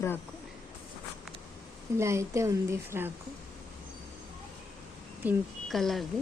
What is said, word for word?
Frock ఇలా అయితే ఉంది ఫ్రాక్ పింక్ కలర్ది.